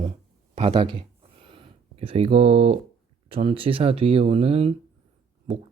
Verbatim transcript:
바닥에. 그래서 이거 전치사 뒤에 오는 목